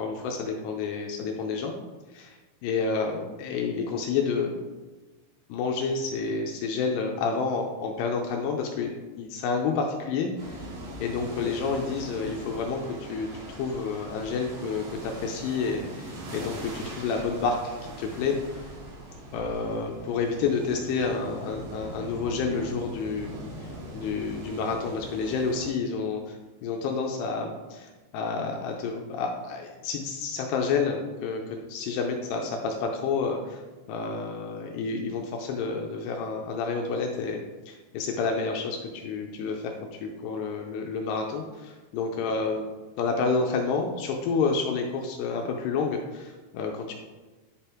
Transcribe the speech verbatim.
Encore une fois, ça dépend des ça dépend des gens et heu et il est conseillé de manger ces ces gels avant en période d'entraînement parce que i ça a un goût particulier et donc les gens ils disent, heu: «Il faut vraiment que tu tu trouves, heu, un gel que que tu apprécies et et donc que tu trouves la bonne marque qui te plaît», heu, pour éviter de tester un un un un nouveau gel le jour du du du marathon. Parce que les gels aussi, ils ont ils ont tendance à à à te à à si certains gels que que si jamais ça ça passe pas trop, heu heu, ils ils vont te forcer de de faire un un arrêt aux toilettes et et c'est pas la meilleure chose que tu tu veux faire quand tu cours le le le marathon. Donc heu, dans la période d'entraînement, surtout, heu, sur les courses, heu, un peu plus longues, heu, quand tu